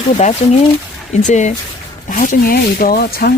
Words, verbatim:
그리고 나중에 이제 나중에 이거 장